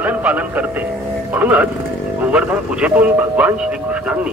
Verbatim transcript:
पालन करते. म्हणूनच गोवर्धन पूजेतून भगवान श्रीकृष्णांनी